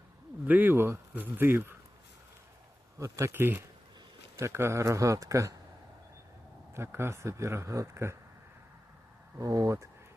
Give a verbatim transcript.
Диво з див. От такі, така рогатка. Така собі рогатка. От.